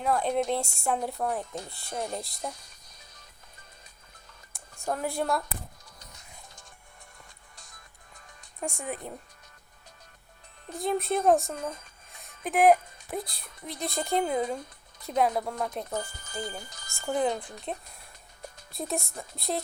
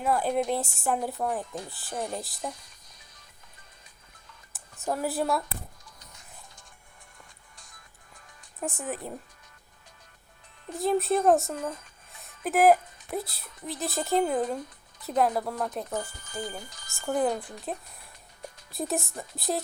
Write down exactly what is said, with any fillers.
No, ebeveyn sistemleri falan eklemiş. Şöyle işte. Sonucuma nasıl diyeyim? Diyeceğim bir şey yok aslında. Bir de hiç video çekemiyorum ki ben de bundan pek hoş değilim. Sıkılıyorum çünkü. Çünkü bir şey